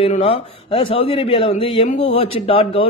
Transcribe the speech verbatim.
வேணும்னா சவுதி அரேபியால வந்து எம்கோஹெச் dot government